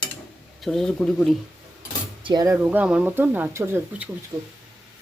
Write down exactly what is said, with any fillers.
ছোটো ছোটো কুড়ি কুড়ি, চেহারা রোগা আমার মতন না, ছোটো ছোটো পুচকো পুচকো।